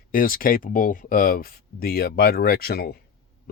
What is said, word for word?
is capable of the uh, bidirectional